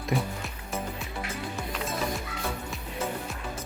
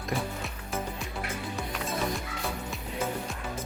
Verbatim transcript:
бути.